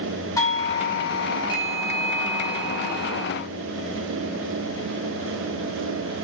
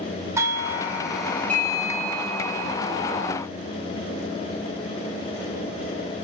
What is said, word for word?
(no speech)